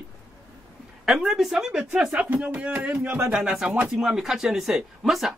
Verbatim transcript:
Emre bi sami betra sa kunya we enua bada na samwati mu ameka che ne say masa